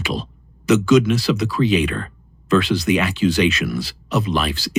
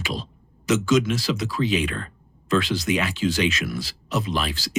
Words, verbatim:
the goodness of the Creator versus the accusations of life's